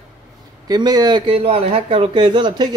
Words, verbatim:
Cái cái loa này hát karaoke rất là thích.